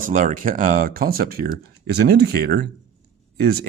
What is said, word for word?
louder uh, concept here is an indicator is